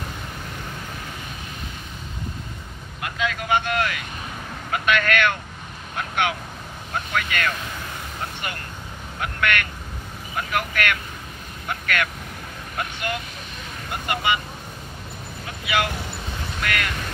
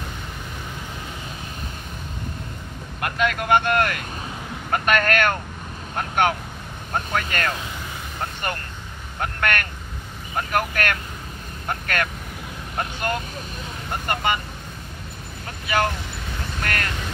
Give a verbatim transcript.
Bánh đây cô bác ơi. Bánh tai heo, bánh còng, bánh quay chèo, bánh sùng, bánh men, bánh gấu kem, bánh kẹp, bánh xốp, bánh xà banh, bánh dâu, bánh me.